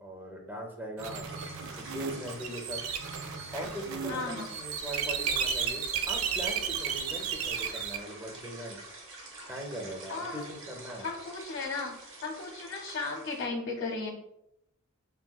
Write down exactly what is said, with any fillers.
और डांस रहेगा, गेम्स रहेंगे ये सब, और कुछ भी हमारे बॉडी होना चाहिए। आप प्लान कितने दिन कितने करना है, बर्थडे का टाइम लगेगा, आप किस दिन करना है? हम सोच रहे हैं ना हम सोच रहे हैं ना शाम के टाइम पे करें।